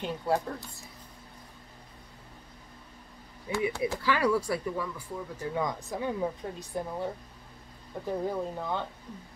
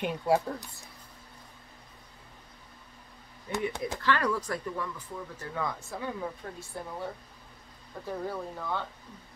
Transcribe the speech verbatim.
pink leopards. Maybe it, it kind of looks like the one before, but they're not. Some of them are pretty similar, but they're really not.